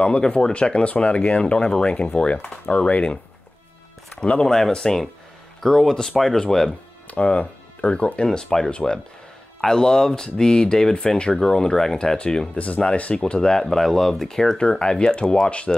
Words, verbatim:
I'm looking forward to checking this one out again. Don't have a ranking for you, or a rating. Another one I haven't seen, Girl with the Spider's Web, uh, or Girl in the Spider's Web. I loved the David Fincher Girl in the Dragon Tattoo. This is not a sequel to that, but I love the character. I have yet to watch the